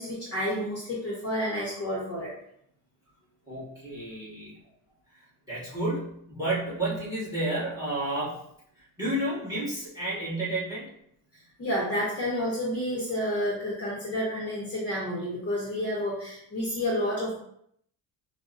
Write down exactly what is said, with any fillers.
which I mostly prefer and I scroll for it. Okay, that's good. But one thing is there. Uh, do you know memes and entertainment? Yeah, that can also be uh, c- considered under Instagram only, because we have uh, we see a lot of